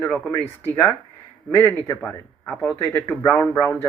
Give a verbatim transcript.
রকমের স্টিকার মেরে নিতে পারেন। আপাতত এটা একটু ব্রাউন ব্রাউন